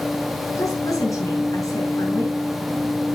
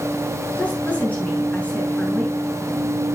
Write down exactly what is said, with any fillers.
Just listen to me, I said firmly.